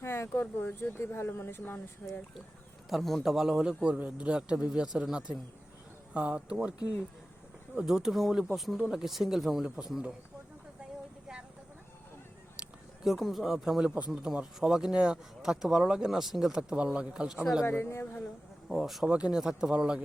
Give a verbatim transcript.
হ্যাঁ করব, যদি ভালো মানুষ মানুষ হয় আর কি। তার মনটা ভালো হলে করবে, দুটো একটা বেবি আছে নাথিং। তোমার কি যৌথ ফ্যামিলি পছন্দ নাকি সিঙ্গেল ফ্যামিলি পছন্দ? কিরকম ফ্যামিলি পছন্দ তোমার? সবাইকে নিয়ে থাকতে ভালো লাগে না সিঙ্গেল থাকতে ভালো লাগে? কাল স্বামী লাগবে? ও সবাইকে নিয়ে থাকতে ভালো লাগে।